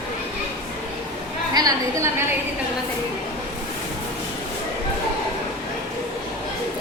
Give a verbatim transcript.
மேலே அந்த இதெல்லாம் மேலே எழுதிட்டதெல்லாம் தெரியும்.